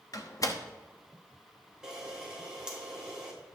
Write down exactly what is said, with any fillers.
(no speech)